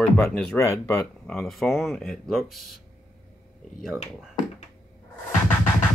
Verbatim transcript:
button is red, but on the phone it looks yellow.